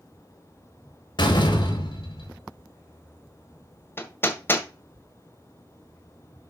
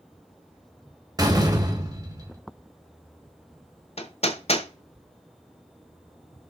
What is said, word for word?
(no speech)